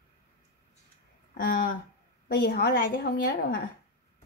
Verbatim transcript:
À, bây giờ hỏi lại chứ không nhớ đâu hả?